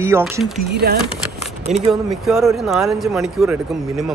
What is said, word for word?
ഈ ഓപ്ഷൻ തീരാൻ എനിക്ക് തോന്നുന്നു മിക്കവാറും ഒരു നാലഞ്ച് മണിക്കൂർ എടുക്കും മിനിമം.